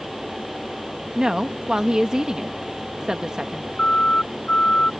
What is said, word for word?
No, while he is eating it, said the second.